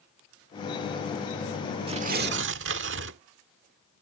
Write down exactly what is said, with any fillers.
(no speech)